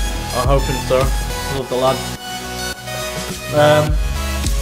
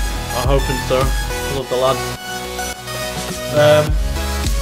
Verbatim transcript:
I'm hoping so. Love the lad. Um,